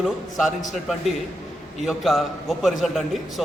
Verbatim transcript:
సాధించినటువంటి ఈ యొక్క గొప్ప రిజల్ట్ అండి. సో